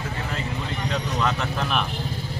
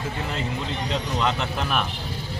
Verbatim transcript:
हिंगोली जिल्ह्यातून वाहत असताना